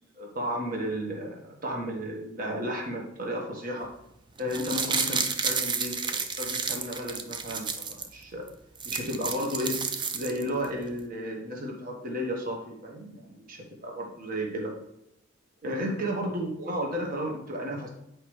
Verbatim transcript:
طعم لل... طعم اللحم بطريقة فظيعة. آه، انت ممكن مثلا تستخدم زيت او تستخدم سمنة بلدي مثلا، مش مش هتبقى برضه ايه زي اللي هو ال- الناس اللي بتحط ليا صافي، فاهم يعني؟ مش هتبقى برضه زي كده. غير كده برضه زي ما قلت لك، اللي هو بتبقى نفس.